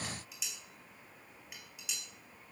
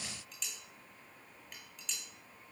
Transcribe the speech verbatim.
(no speech)